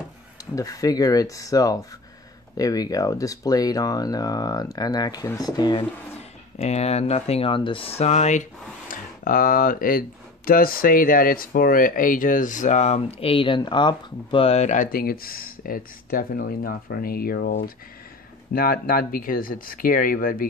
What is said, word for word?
the figure itself. There we go, displayed on uh, an action stand, and nothing on the side. Uh, it does say that it's for ages um, eight and up, but I think it's it's definitely not for an eight-year-old. Not not because it's scary, but because